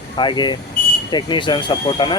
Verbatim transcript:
ಹಾಗೆ ಟೆಕ್ನಿಷಿಯನ್ ಸಪೋರ್ಟನ್ನು